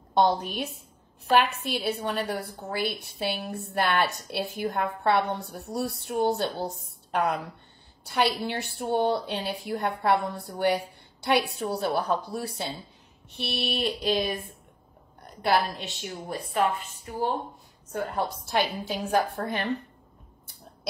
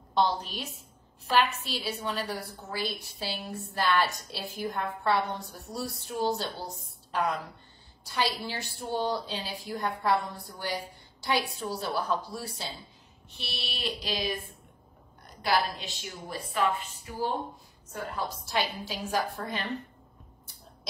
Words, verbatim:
Aldi's. Flaxseed is one of those great things that if you have problems with loose stools, it will um, tighten your stool, and if you have problems with tight stools, it will help loosen. He is got an issue with soft stool, so it helps tighten things up for him.